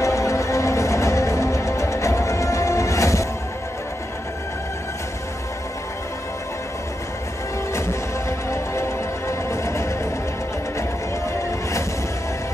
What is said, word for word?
(no speech)